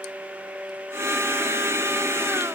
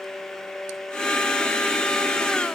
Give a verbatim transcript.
(no speech)